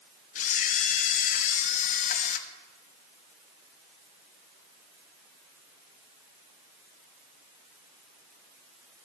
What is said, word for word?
(no speech)